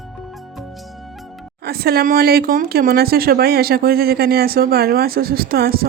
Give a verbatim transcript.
আসসালামু আলাইকুম, কেমন আছো সবাই? আশা করি যে যেখানে আসো ভালো আছো, সুস্থ আছো।